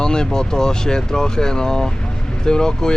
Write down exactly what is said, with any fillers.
bo to się trochę no w tym roku